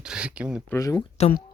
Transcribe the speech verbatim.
Трохи вони проживуть там.